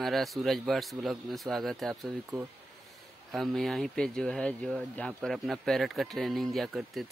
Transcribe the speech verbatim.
हमारा सूरज birds blog में स्वागत है आप सभी को। हम यहीं पे जो है जो जहाँ पर अपना पैरट का ट्रेनिंग दिया करते थे